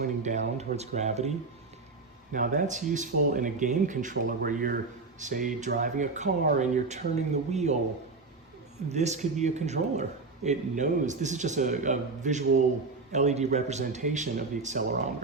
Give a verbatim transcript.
pointing down towards gravity. Now that's useful in a game controller where you're, say, driving a car and you're turning the wheel. This could be a controller. It knows. This is just a, a visual L E D representation of the accelerometer.